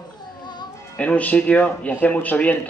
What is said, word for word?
en un sitio y hacía mucho viento.